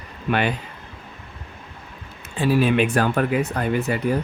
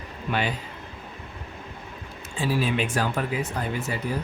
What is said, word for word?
my any name example guys I will set here